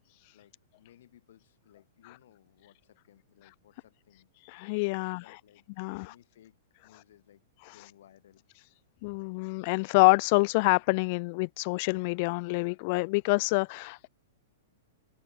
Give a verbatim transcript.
Like many people's, like, you know, WhatsApp can, like WhatsApp thing, Yeah, right? Like yeah. many fake news is like going viral. Mhm. And frauds also happening in with social media only bec- why- because uh,